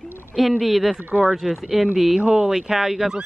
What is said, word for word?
Indy, this gorgeous Indy. Holy cow, you guys will